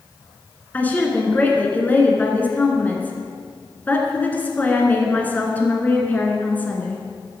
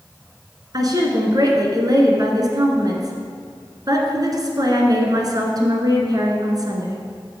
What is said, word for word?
I should have been greatly elated by these compliments, but for the display I made of myself to Marie and Harry on Sunday.